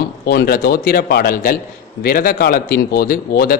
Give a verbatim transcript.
போன்ற தோத்திர பாடல்கள் விரத காலத்தின் போது ஓத